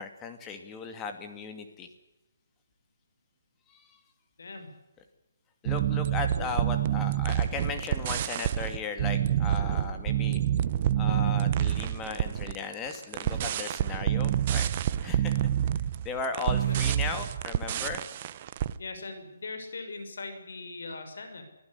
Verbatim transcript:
our country, you will have immunity. Damn. Look, look at uh, what uh, I, I can mention one senator here, like uh, maybe uh, De Lima and Trillanes. Look, look at their scenario, right? They were all free now. Remember? Yes, and they're still inside the uh, Senate.